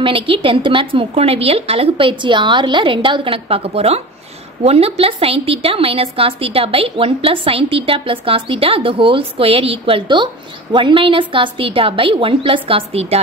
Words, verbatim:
இன்னைக்கு tenth maths முக்கோணவியல் அலகு பயிற்சி ஆறுல இரண்டாவது கணக்கு பார்க்க போறோம். one plus sin theta minus cos theta by one plus sin theta plus cos theta the whole square equal to one minus cos theta by one plus cos theta.